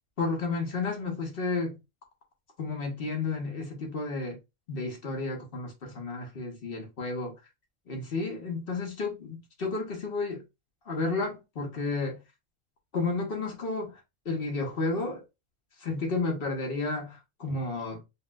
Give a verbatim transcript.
Por lo que mencionas, me fuiste como metiendo en ese tipo de, de historia con los personajes y el juego en sí. Entonces yo, yo creo que sí voy a verla porque como no conozco el videojuego, sentí que me perdería como